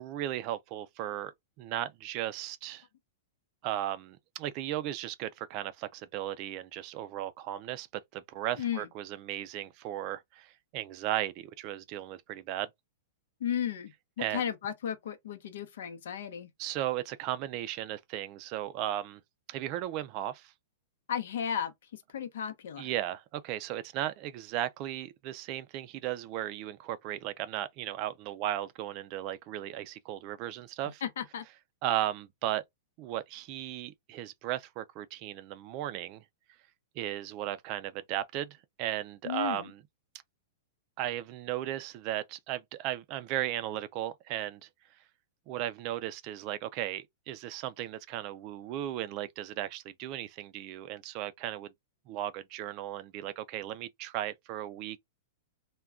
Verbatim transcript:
really helpful for not just um like the yoga is just good for kind of flexibility and just overall calmness, but the breath Mm, work was amazing for anxiety, which was dealing with pretty bad. mm. What And kind of breath work would would you do for anxiety? so it's a combination of things. So um have you heard of Wim Hof? I have. He's pretty popular. Yeah. Okay. So it's not exactly the same thing he does where you incorporate, like, I'm not, you know, out in the wild going into like really icy cold rivers and stuff. Um, but what he his breathwork routine in the morning is what I've kind of adapted, and Mm, um, I have noticed that I've, d- I've I'm very analytical, and what I've noticed is like, okay, is this something that's kind of woo woo, and like, does it actually do anything to you? And so I kind of would log a journal and be like, okay, let me try it for a week,